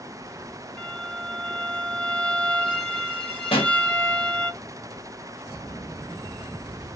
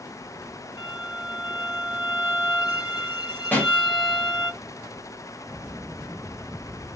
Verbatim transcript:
(no speech)